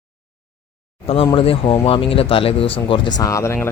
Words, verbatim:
അപ്പം നമ്മളിത് ഹോം വാമിങ്ങിൻ്റെ തലേ ദിവസം കുറച്ച് സാധനങ്ങൾ